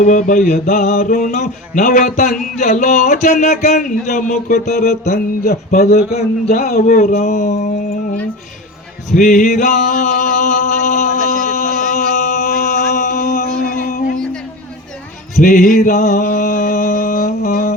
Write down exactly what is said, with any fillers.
భయదారుణం నవతంజలోచన కంజ ముకుతర తంజ పద కంజావురం శ్రీరామ్ శ్రీరామ్